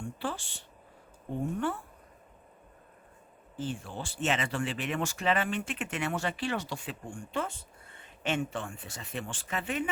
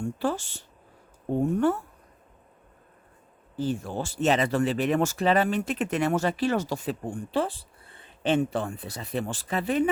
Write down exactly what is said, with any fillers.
puntos, uno y dos. Y ahora es donde veremos claramente que tenemos aquí los doce puntos. Entonces hacemos cadena.